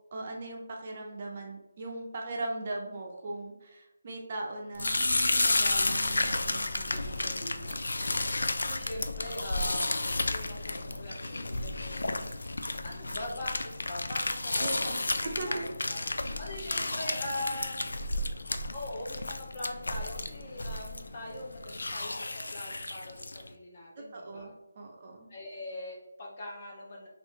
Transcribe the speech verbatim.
O ano yung pakiramdaman yung pakiramdam mo kung may tao na hindi ginagalang ng maigi yung gabi mo? Kasi siyempre, um, yung unang reaksyon ko diyan, eh, ano ba, bakit ba? Bakit ka ba nag-iiwan? Kasi siyempre, um, oo, may mga plano tayo kasi, um, tayo madami tayong nakaplano para sa sarili natin, 'di Totoo, ba? oo. Eh, pagka nga naman